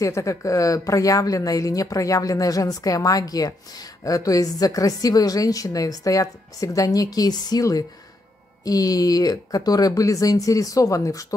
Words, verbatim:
это как э, проявленная или непроявленная женская магия. Э, то есть за красивой женщиной стоят всегда некие силы, и которые были заинтересованы в что